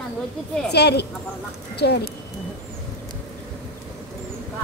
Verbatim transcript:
சரி சரி